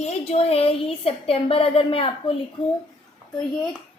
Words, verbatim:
ये जो है ये सितंबर अगर मैं आपको लिखूं तो ये